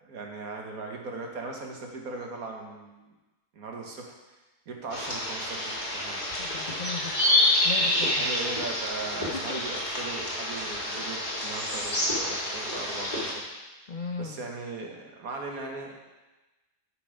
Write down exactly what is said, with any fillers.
يعني عادي بقى اجيب درجات، يعني مثلا لسه في درجه طالعه من النهارده الصبح، جبت عشرة من خمستاشر في الامتحان. طب دي حاجة حاجه حاجه ايه بقى، ده اصحابي بيقفلوا واصحابي بيجيبوا اتناشر و15 اربعتاشر، بامم بس يعني ما علينا يعني.